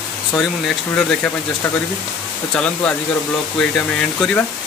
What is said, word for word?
Sorry मु next video देखा चेष्टा करी। तो चलतु आजिकर ब्लॉग को ये एंड करवा।